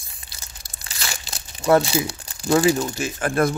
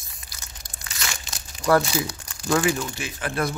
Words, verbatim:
Quanti? Due minuti. Andiamo